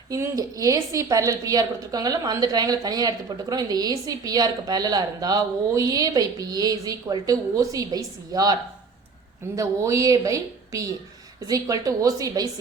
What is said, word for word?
இங்கே AC parallel PR கொடுத்துருக்காங்கல்ல, அந்த triangle தனியாக எடுத்து போட்டுக்கிறோம். இந்த ஏசி பிஆருக்கு பேரலாக இருந்தால் OA by BA is equal to OC by CR. இந்த OA by BA is equal to OC by